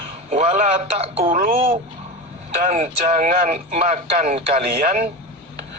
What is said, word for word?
Wala ta'kulu, dan jangan makan kalian